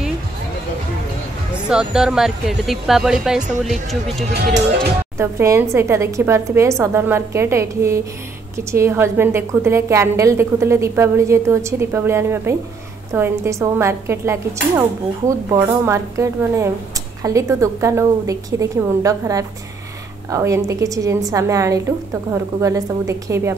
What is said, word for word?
सदर मार्केट दीपावली सब लिचु पिचु बिक्री होची। तो फ्रेंड्स एटा देखि पारथिबे सदर मार्केट एठी किछि हस्बैंड देखुतले कैंडल देखुतले दीपावली जेतु अछि दीपावली आनिबा पई। तो एमती सब मार्केट लागिछि आ बहुत बड़ मार्केट माने खाली तो दुकान देखी देखी मुंड खराब। आ एमती किछि जिनस आमे आनिलु तो घर को गले सब देखैबे।